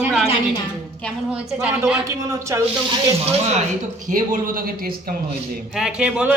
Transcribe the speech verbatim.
আমরা আগে দেখেছি কেমন হয়েছে জানি না। তোমার কি মনে হচ্ছে আলুর দম টেস্ট হয়েছে? এই তো খেয়ে বলবো তোকে টেস্ট কেমন হয়েছে। হ্যাঁ খেয়ে বলো।